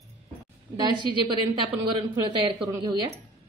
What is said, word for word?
डाळ शिजेपर्यंत आपण वरणफळ तयार करून घेऊया.